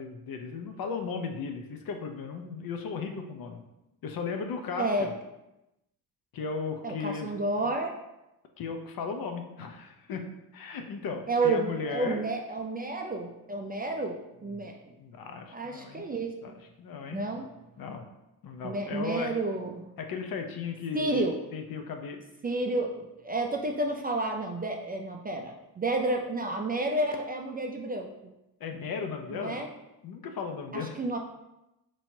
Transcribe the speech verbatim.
deles. Eles não falam o nome deles, isso que é o problema. Eu, não, eu sou horrível com o nome. Eu só lembro do Cassian, É, que é o é o que, Cassian Andor, que eu falo o nome. Então, é tem a o, é o, mulher. Ne- é o Nero? É o Mero? Me- Acho que não, Acho que é hein? isso. Acho que não, hein? Não? Não, não. Me- É, o, Mero. é aquele certinho que Sírio. tem, tem o cabelo. Sírio. É, eu tô tentando falar. Não, De- é, não, pera. Dedra. Não, a Mero é, é a mulher de branco, É Nero o nome não dela? é? Nunca falo o nome Acho dela. que não.